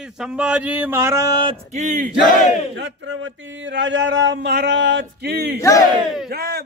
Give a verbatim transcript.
संभाजी महाराज की जय, छत्रपति राजाराम महाराज की जय। जय।